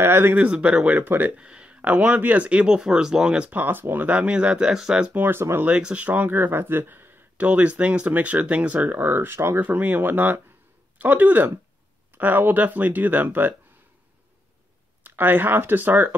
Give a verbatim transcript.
I think there's a better way to put it. I want to be as able for as long as possible. And if that means I have to exercise more so my legs are stronger, if I have to do all these things to make sure things are, are stronger for me and whatnot, I'll do them. I will definitely do them. But I have to start